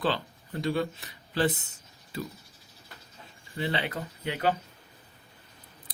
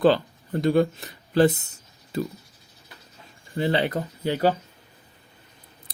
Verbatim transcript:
ꯀꯣ ꯑꯗꯨꯒ plus two ꯁꯨꯃꯥꯏꯅ ꯂꯥꯛꯑꯦꯀꯣ ꯌꯥꯏꯀꯣ